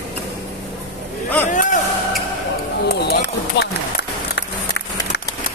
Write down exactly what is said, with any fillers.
哦，老子棒！